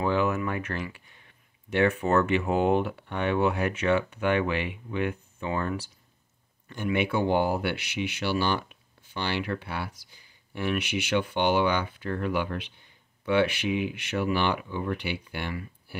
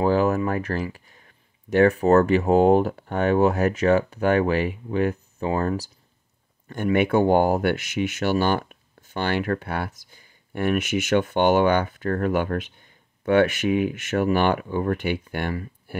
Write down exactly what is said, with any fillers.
oil in my drink. Therefore, behold, I will hedge up thy way with thorns, and make a wall, that she shall not find her paths, and she shall follow after her lovers, but she shall not overtake them.